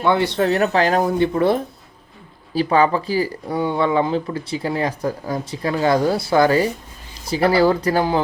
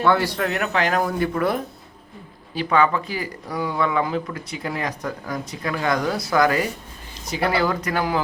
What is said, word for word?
మా విశ్వవీణ పైన ఉంది. ఇప్పుడు ఈ పాపకి వాళ్ళ అమ్మ ఇప్పుడు చికెన్ వేస్తుంది. చికెన్ కాదు సారీ చికెన్ ఎవరు తినమ్మ